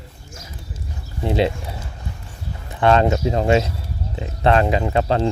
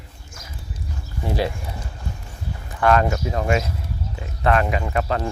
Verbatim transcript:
นี่แหละทางกับพี่น้องเลยแตกต่างกันกับอัน